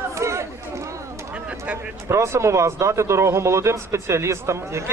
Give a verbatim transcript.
Просимо вас дати дорогу молодим спеціалістам, які